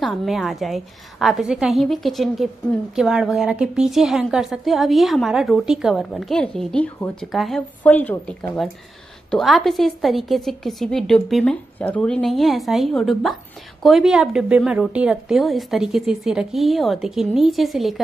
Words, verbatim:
काम में आ जाए। आप इसे कहीं भी किचन के किवाड़ वगैरह के पीछे हैंग कर सकते हो। अब ये हमारा रोटी कवर बनके रेडी हो चुका है, फुल रोटी कवर। तो आप इसे इस तरीके से किसी भी डिब्बे में, जरूरी नहीं है ऐसा ही हो डिब्बा, कोई भी आप डिब्बे में रोटी रखते हो इस तरीके से इसे रखिए और देखिए नीचे से लेकर